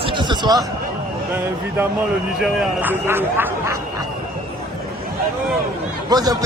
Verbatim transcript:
C'est qui ce soir? Ben évidemment le Nigeria, désolé. Bonne